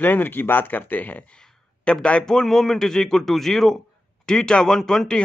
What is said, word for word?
Planar की बात करते हैं। जब dipole moment is equal to zero, theta one twenty